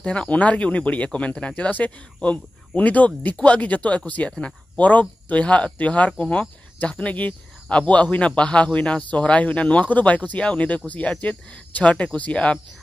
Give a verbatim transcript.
ᱛᱟᱦᱮᱱᱟ ᱚᱱᱟ ᱨᱮᱜᱮ ᱩᱱᱤ ᱵᱟᱹᱲᱤᱡ ᱮ ᱠᱚᱢᱮᱱ ᱛᱟᱦᱮᱱᱟ ᱪᱮᱫᱟᱜ ᱥᱮ उनी दो दिकुआ गी जतो कुसिया थे परब त्योहार त्योहार को जहाँ तक गी अबुआ हुईना बाहा हुईना सोहराय हुईना नोआ को बाय कुसिया उनी दो कुसिया चेत छठ ए कुसिया